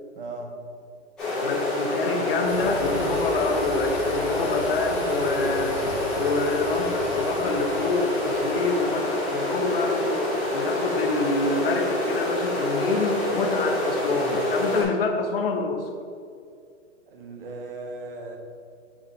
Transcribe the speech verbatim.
يعني جامدة وهو وفتاة والأمر الأفضل اللي فوق كتير وهم وناخد الملك كده مثلا تنين متعة أسوان. طب أنت بالنسبة لك أسوان ولا الأقصر؟